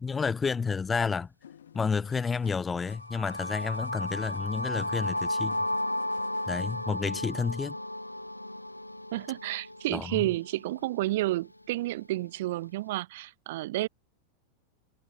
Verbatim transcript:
những lời khuyên thật ra là mọi người khuyên em nhiều rồi ấy, nhưng mà thật ra em vẫn cần cái lời những cái lời khuyên này từ chị. Đấy, một người chị thân thiết. Chị Đó. thì chị cũng không có nhiều kinh nghiệm tình trường, nhưng mà ờ, đây